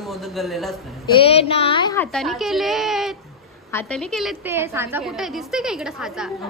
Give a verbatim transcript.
मोदक गल्लेला असतो ए नाही हाताने केलेत हाताने केलेत ते साचा कुठे दिसतोय का इकडे साचा